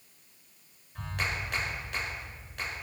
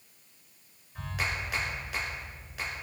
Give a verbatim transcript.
(no speech)